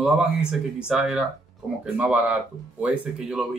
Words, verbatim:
daban ese que quizás era como que el más barato, o ese que yo lo vi